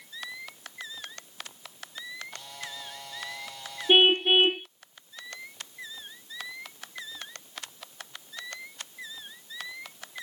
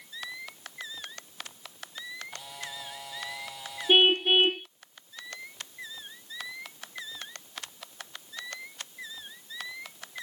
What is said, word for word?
(no speech)